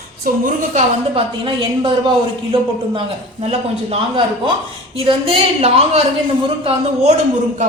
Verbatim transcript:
So முருங்கைக்காய் வந்து பார்த்தீங்கன்னா எண்பது ரூபா ஒரு கிலோ போட்டிருந்தாங்க. நல்லா கொஞ்சம் லாங்காக இருக்கும். இது வந்து லாங்காக இருக்கு. இந்த முருங்கைக்காய் வந்து ஓடு முருங்கைக்காய்